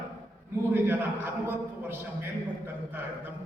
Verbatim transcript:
ನೂರು ಜನ ಅರವತ್ತು ವರ್ಷ ಮೇಲ್ಪಟ್ಟಂತ